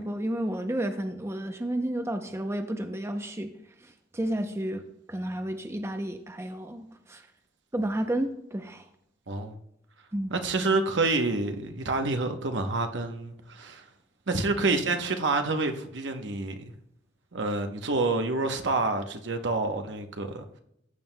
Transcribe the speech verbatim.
因为我六月份我的身份签就到期了，我也不准备要续，接下去可能还会去意大利，还有哥本哈根。对，哦，嗯，那其实可以，意大利和哥本哈根，那其实可以先去趟安特卫普，毕竟你，呃，你坐 Eurostar 直接到那个。